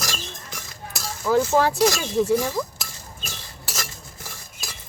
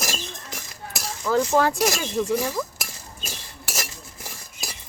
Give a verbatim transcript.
অল্প আছে এটা ভেজে নেব।